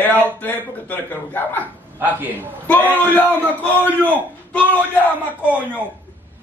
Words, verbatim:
Es a usted porque tú eres que lo llama. ¿A quién? ¡Tú lo llamas, coño! ¡Tú lo llamas, coño!